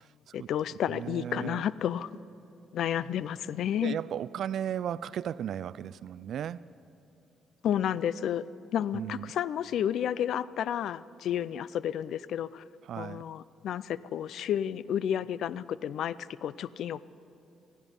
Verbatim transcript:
で、どうしそうですよたらいいかね。なと悩んでますね、やね。っぱお金はかけたくないわけですもんね。そうなんです。なんま、たくうん。さんもし売り上げがあったら、自由に遊べるんですけど、こはい。の、なんせこう収入売り上げがなくて、毎月こう貯金を